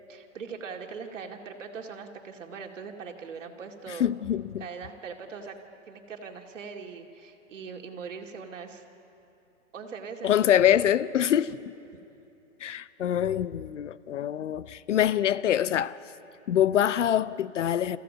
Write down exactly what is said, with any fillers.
Pero y que acuérdate que las cadenas perpetuas son hasta que se muere, entonces para que le hubieran puesto cadenas perpetuas, o sea, tiene que renacer y, y, y morirse unas once veces. once veces. Ay, no. Imagínate, o sea, vos vas a hospitales,